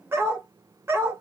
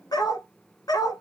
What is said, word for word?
(no speech)